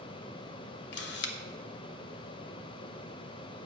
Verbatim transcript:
(no speech)